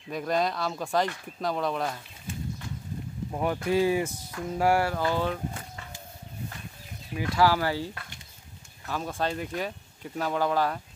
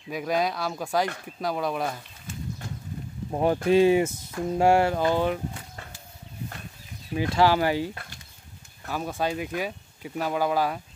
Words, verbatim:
देख रहे हैं आम का साइज कितना बड़ा बड़ा है, बहुत ही सुंदर और मीठा आम है। ये आम का साइज देखिए कितना बड़ा बड़ा है।